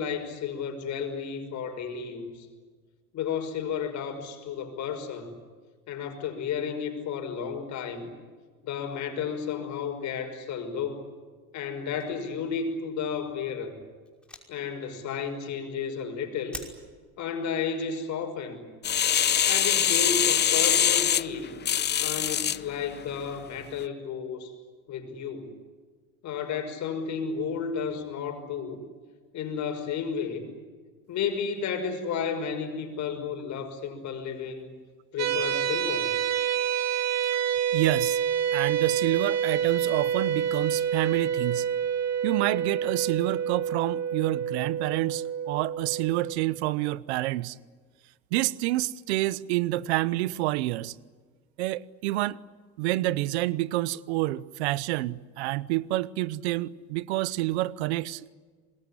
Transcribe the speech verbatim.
like silver jewelry for daily use because silver adapts to the person, and after wearing it for a long time, the metal somehow gets a look, and that is unique to the wearer, and the sign changes a little, and the edges soften, and it gives a personal feel, and it's like the metal grows with you. Uh, that's something gold does not do in the same way. Maybe that is why many people who love simple living prefer silver. Yes, and the silver items often becomes family things. You might get a silver cup from your grandparents or a silver chain from your parents. These things stays in the family for years. Eh, even when the design becomes old fashioned and people keeps them because silver connects